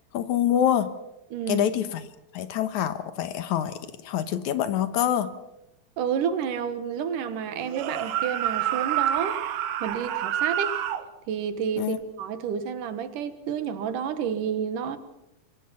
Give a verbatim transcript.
Không, không mua. Cái Ừ. đấy thì phải phải tham khảo, phải hỏi hỏi trực tiếp bọn nó cơ. Ừ, lúc nào lúc nào mà em với bạn kia mà xuống đó mình đi khảo sát ấy thì thì thì Ừ. hỏi thử xem là mấy cái đứa nhỏ đó thì nó